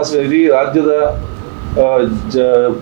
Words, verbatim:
ಇಡೀ ರಾಜ್ಯದ